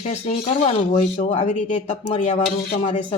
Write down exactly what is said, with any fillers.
facing કરવાનું હોય તો આવી રીતે તકમરિયાવાળું તમારે